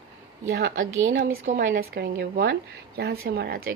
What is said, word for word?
यहाँ अगेन हम इसको माइनस करेंगे वन, यहाँ से हमारा आ जाएगा